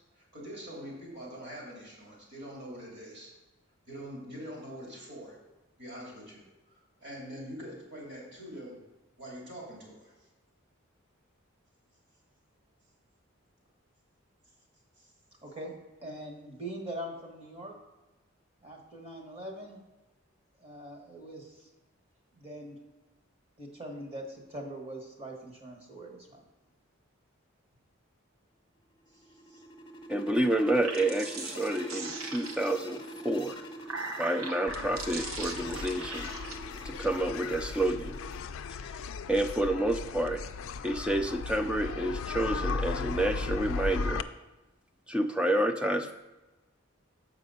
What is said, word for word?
Because there's so many people that don't have an insurance. They don't know what it is. You don't, you don't know what it's for, to be honest with you. And then you can explain that to them while you're talking to them. Okay, and being that I'm from New York, after nine eleven, uh, it was then determined that September was Life Insurance Awareness Month. And believe it or not, it actually started in two thousand four by a nonprofit organization to come up with that slogan. And for the most part, they say September is chosen as a national reminder to prioritize